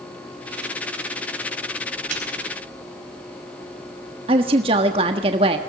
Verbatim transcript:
I was too jolly glad to get away.